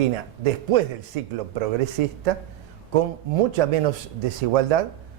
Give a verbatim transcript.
después del ciclo progresista, con mucha menos desigualdad,